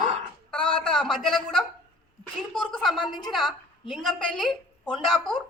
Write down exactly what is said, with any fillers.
తర్వాత మధ్యలగూడెం, చిన్పూర్కు సంబంధించిన లింగంపల్లి, కొండాపూర్,